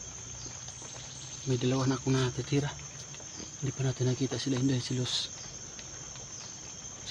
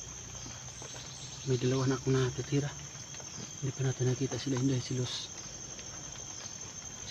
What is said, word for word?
May dalawa na akong natitira. Hindi pa natin nakita sila, hindi silos.